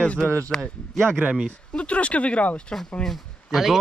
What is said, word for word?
Jest, że jak remis? No troszkę wygrałeś, trochę pamiętam. Ale